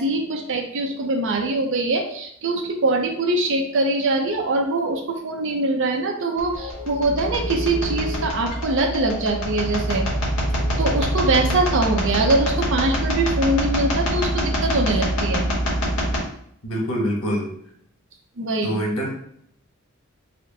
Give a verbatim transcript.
ही कुछ टाइप की उसको बीमारी हो गई है कि उसकी बॉडी पूरी शेक करी जा रही है और वो उसको फ़ोन नहीं मिल रहा है ना, तो वो वो होता है ना किसी चीज़ का आपको लत लग जाती है जैसे, तो उसको वैसा सा हो गया। अगर उसको पाँच मिनट भी फ़ोन नहीं मिलता तो उसको दिक्कत होने लगती है। बिल्कुल, बिल्कुल। वही। तो इंटर